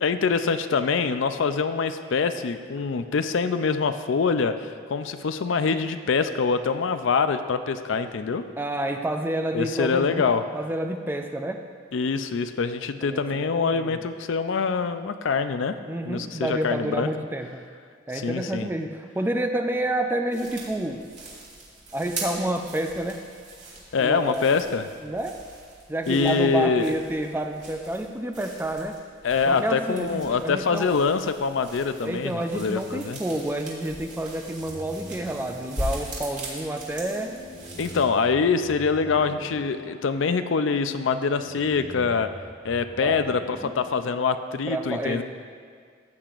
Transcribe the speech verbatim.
É interessante também nós fazer uma espécie, um, tecendo mesmo a folha, como se fosse uma rede de pesca ou até uma vara para pescar, entendeu? Ah, e fazer ela de Esse seria forma de, legal. fazer ela de pesca, né? Isso, isso, pra gente ter também um alimento que seja uma, uma carne, né? Uhum, Mesmo que seja daria pra carne durar branca. muito tempo. É Sim, interessante sim. mesmo. Poderia também até mesmo, tipo, arriscar uma pesca, né? É, uma pesca. Né? Já que lá no barco E ia ter vara de pescar, a gente podia pescar, né? é, Só que até assim, com, a até gente fazer não. lança com a madeira também a Então, a gente gente poderia não tem fazer. fogo, a gente ia ter que fazer aquele manual de guerra lá, de usar o pauzinho até. Então, aí seria legal a gente também recolher isso, madeira seca, é, pedra para estar fazendo o Pra, atrito, fa- entende? é,